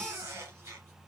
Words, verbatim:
(no speech)